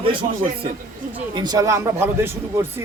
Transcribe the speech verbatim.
শুরু করছেন, ইনশাল্লাহ আমরা ভালো দিয়ে শুরু করছি।